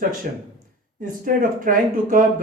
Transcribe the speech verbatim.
suction. Instead of trying to curb